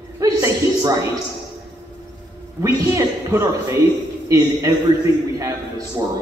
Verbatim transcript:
Let me just say, he's right. We can't put our faith in everything we have in this world.